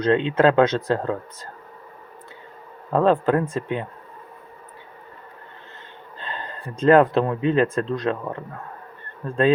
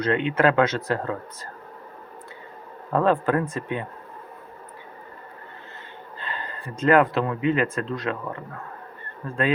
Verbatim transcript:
І треба ж це гратися. Але, в принципі, для автомобіля це дуже гарно. Здається,